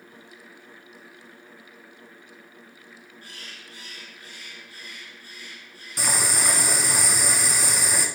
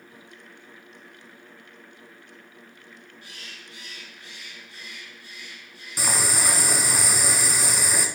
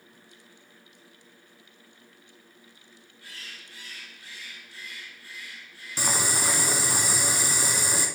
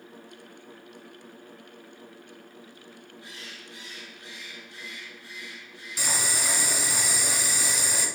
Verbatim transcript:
(no speech)